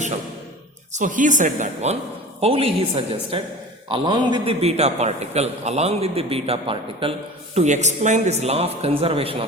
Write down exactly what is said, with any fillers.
So he said that one. Pauli he suggested, along with the beta particle, along with the beta particle, to explain this law of conservation of